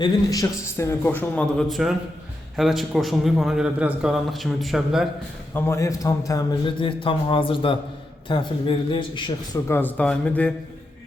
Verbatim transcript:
Evin işıq sistemi qoşulmadığı üçün, hələ ki qoşulmayıb, ona görə biraz qaranlıq kimi düşə bilər. Amma ev tam təmirlidir, tam hazırda təhvil verilir, işıq, su, qaz daimidir.